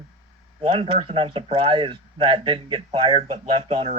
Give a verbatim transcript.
one person I'm surprised that didn't get fired but left on her